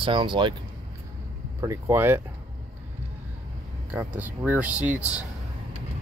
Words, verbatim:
Sounds like pretty quiet. Got this rear seats